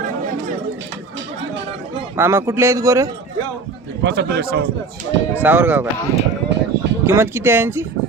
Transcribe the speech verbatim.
मामा कुठले आहेत गोरे? सावरगाव का? किंमत किती आहे यांची?